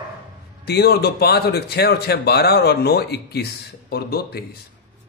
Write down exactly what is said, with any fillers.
तीन और दो पांच और एक छह और छह बारह और नौ इक्कीस और दो तेईस।